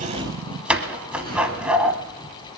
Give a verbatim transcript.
(no speech)